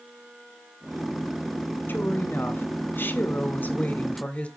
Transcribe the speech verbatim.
Sure enough, Shiro was waiting for his